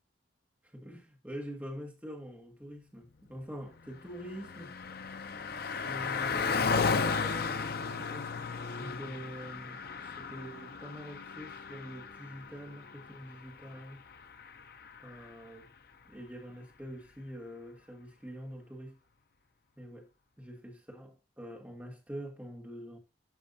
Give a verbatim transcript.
Ouais, j'ai fait un master en tourisme. Enfin, c'est tourisme. euh, C'était euh, c'était pas mal axé sur le digital, marketing digital. euh, et il y avait un aspect aussi euh, service client dans le tourisme. Et ouais, j'ai fait ça euh, en master pendant deux ans.